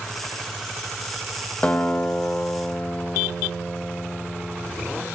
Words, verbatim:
(no speech)